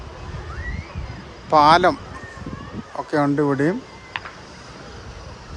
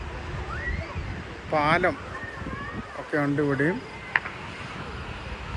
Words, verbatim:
പാലം ഒക്കെ ഉണ്ട് ഇവിടെയും.